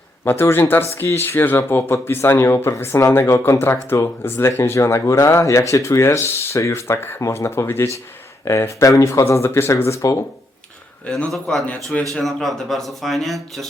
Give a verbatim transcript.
Mateusz Ziętarski, świeżo po podpisaniu profesjonalnego kontraktu z Lechem Zielona Góra. Jak się czujesz, już tak można powiedzieć, w pełni wchodząc do pierwszego zespołu? No dokładnie, czuję się naprawdę bardzo fajnie. Cieszę